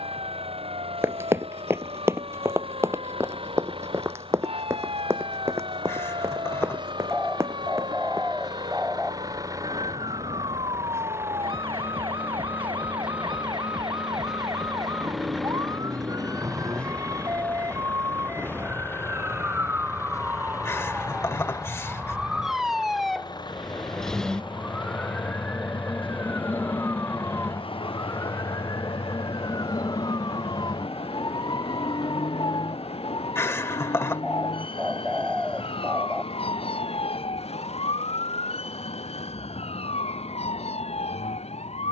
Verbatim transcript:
(no speech)